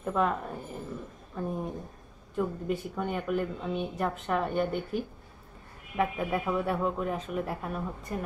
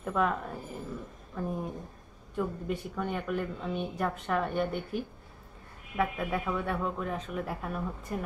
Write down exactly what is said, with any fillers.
তো মানে চোখ বেশিক্ষণ ইয়া করলে আমি ঝাপসা ইয়া দেখি, ডাক্তার দেখাবো দেখাবো করে আসলে দেখানো হচ্ছে না।